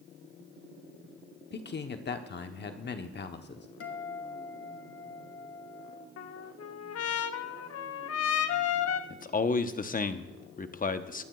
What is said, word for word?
Peking at that time had many palaces. It's always the same, replied the